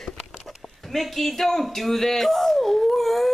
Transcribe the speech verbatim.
Mickey, don't do this. Go away.